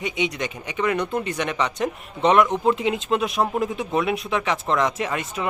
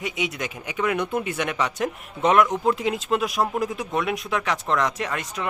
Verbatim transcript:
এই যে দেখেন একেবারে নতুন ডিজাইনে পাচ্ছেন, গলার উপর থেকে নিচ পর্যন্ত সম্পূর্ণ কিন্তু গোল্ডেন সুতার কাজ করা আছে, আর স্টোন